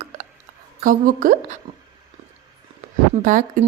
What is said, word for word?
கவ்வுக்கு back